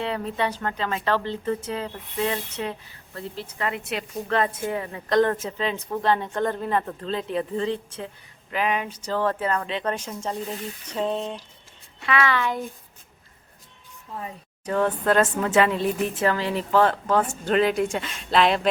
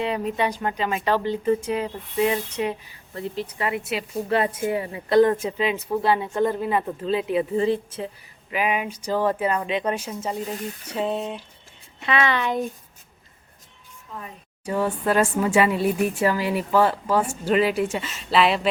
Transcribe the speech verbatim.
મિતાંશ માટે અમે ટબ લીધું છે, શેર છે, બધી પિચકારી છે, ફુગા છે અને કલર છે ફ્રેન્ડ્સ. ફુગા અને કલર વિના તો ધૂળેટી અધૂરી જ છે ફ્રેન્ડ્સ. જો અત્યારે ડેકોરેશન ચાલી રહ્યું છે. હાય હાય જો સરસ મજાની લીધી છે અમે એની ફર્સ્ટ ધૂળેટી છે. લાય